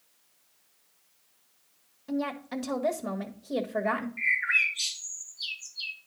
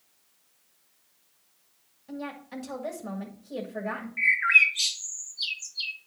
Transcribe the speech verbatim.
And yet, until this moment, he had forgotten.